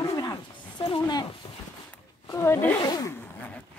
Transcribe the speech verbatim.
Don't even have to sit on it. Good.